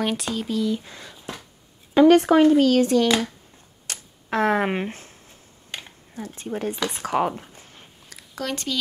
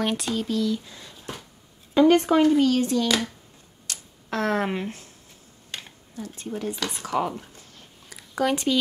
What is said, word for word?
going to be, I'm just going to be using, um, let's see, what is this called? Going to be